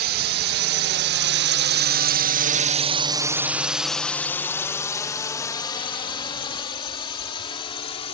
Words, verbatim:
(no speech)